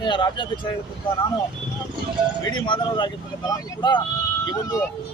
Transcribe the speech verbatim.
ರಾಜ್ಯಾಧ್ಯಕ್ಷರಾಗಿರ್ತಕ್ಕಂಥ ನಾನು B D ಮಾಧವರಾಗಿರ್ತಕ್ಕಂಥ ಕೂಡ ಈ ಒಂದು